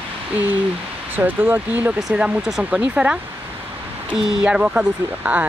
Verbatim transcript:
y sobre todo aquí lo que se da mucho son coníferas y árboles caducidos,